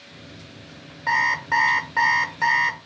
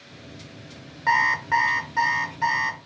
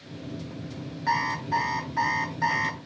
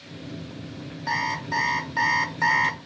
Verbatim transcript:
(no speech)